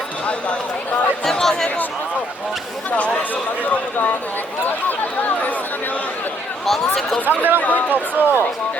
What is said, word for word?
해봐 해봐. 많은 세컨드. 상대방 포인트 없어.